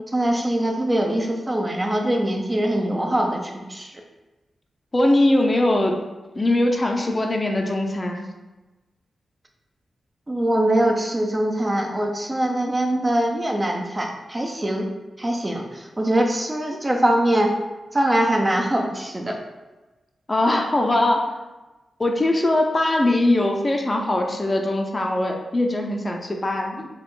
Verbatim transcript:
现在是一个特别有艺术氛围，然后对年轻人很友好的城市。伯尼有没有你有没有尝试过那边的中餐？我没有吃中餐，我吃了那边的越南菜，还行还行，我觉得吃这方面芬兰还蛮好吃的。啊，好吧，我听说巴黎有非常好吃的中餐，我一直很想去巴黎。